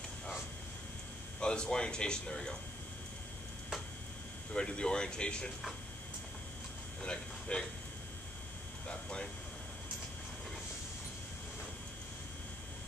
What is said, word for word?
Um, oh, this orientation, there we go. So if I do the orientation, and then I can pick that plane.